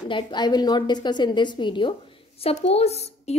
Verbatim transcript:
that I will not discuss in this video. Suppose you